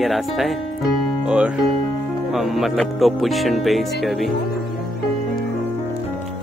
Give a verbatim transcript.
ये रास्ता है और हम मतलब टॉप पोजीशन पे इसके अभी।